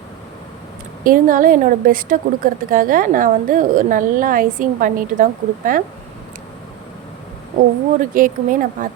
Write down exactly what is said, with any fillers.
இருந்தாலும் என்னோடய பெஸ்ட்டை கொடுக்கறதுக்காக நான் வந்து நல்லா ஐசிங் பண்ணிட்டு தான் கொடுப்பேன். ஒவ்வொரு கேக்குமே நான் பார்த்து